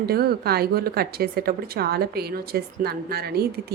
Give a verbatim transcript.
and కాయగూరలు cut చేసేటప్పుడు చాలా పెయిన్ వచ్చేస్తుంది అంటున్నారని ఇది